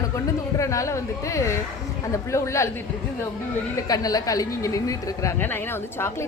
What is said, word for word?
கொண்டு வந்து விடுறனால வந்துட்டு அந்த பிள்ளை உள்ள அழுதுட்டு இருக்கு. இது அப்படி வெளியில கண்ணெல்லாம் கலங்கி இங்கே நின்றுட்டு இருக்கிறாங்க. நான் ஏன்னா வந்து சாக்லேட்